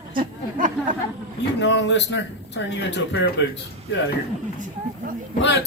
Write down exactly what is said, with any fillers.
You non-listener, turn you into a pair of boots. Get out of here.